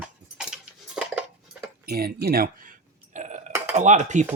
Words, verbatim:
And, you know, uh, a lot of people